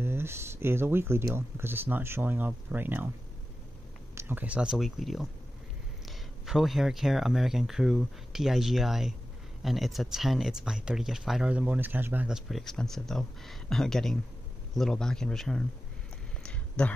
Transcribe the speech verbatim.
This is a weekly deal because it's not showing up right now. Okay, so that's a weekly deal. Pro Hair Care American Crew T I G I, and it's a ten. It's buy thirty get five dollars in bonus cash back. That's pretty expensive though. Getting little back in return.